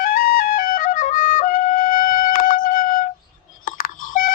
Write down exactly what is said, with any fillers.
(no speech)